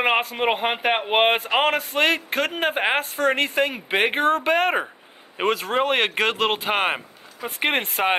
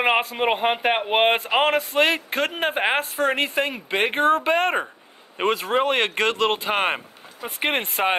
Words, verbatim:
An awesome little hunt that was. Honestly, couldn't have asked for anything bigger or better. It was really a good little time. Let's get inside.